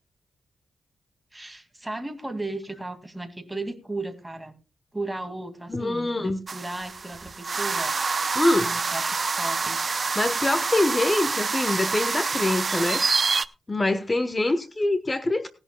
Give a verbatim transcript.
Sabe o poder que eu tava pensando aqui? Poder de cura, cara. Curar outro, assim, poder se Hum, curar e curar outra pessoa. hum. Nossa, eu acho top. Mas pior que tem gente, assim, depende da crença, né? Mas tem gente que, que acredita